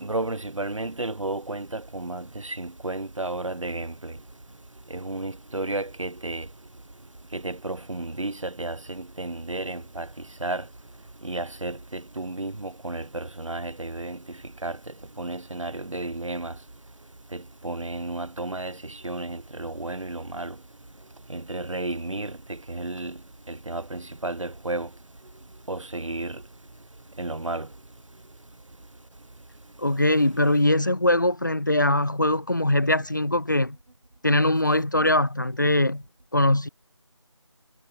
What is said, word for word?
Bro, principalmente el juego cuenta con más de cincuenta horas de gameplay. Es una historia que te, que te profundiza, te hace entender, empatizar y hacerte tú mismo con el personaje, te ayuda a identificarte, te pone escenarios de dilemas, te pone en una toma de decisiones entre lo bueno y lo malo, entre redimirte, que es el, el tema principal del juego, o seguir en lo malo. Ok, pero ¿y ese juego frente a juegos como G T A cinco que tienen un modo historia bastante conocido?